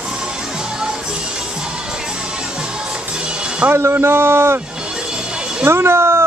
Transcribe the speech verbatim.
Hi, Luna! Luna!